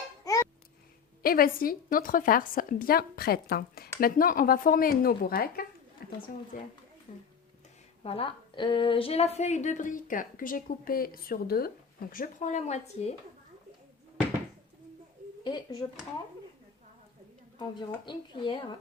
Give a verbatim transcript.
Et voici notre farce bien prête. Maintenant, on va former nos bourrecs. Attention, on tient. Voilà. Euh, j'ai la feuille de brique que j'ai coupée sur deux. Donc, je prends la moitié. Et je prends environ une cuillère